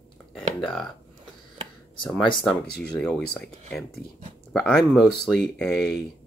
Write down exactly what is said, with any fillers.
And uh, so my stomach is usually always like empty. But I'm mostly a